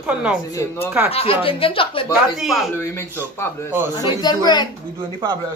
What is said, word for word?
pronounce it. Catch you. I drink chocolate. But it's Pablo, we make sure Pablo is. Oh, so he's doing, we doing the Pablo.